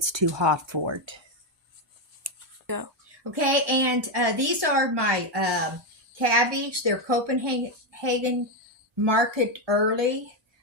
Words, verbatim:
It's too hot for it. No. Okay, and uh, these are my uh, cabbage. They're Copenhagen Market Early.